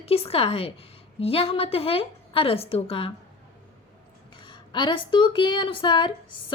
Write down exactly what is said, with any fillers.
किसका है? यह मत है अरस्तू का। अरस्तू के अनुसार